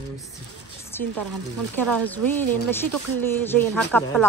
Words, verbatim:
شتي ديرهم، ولكن راه زوينين ماشي دوك اللي جايين هكا بلا.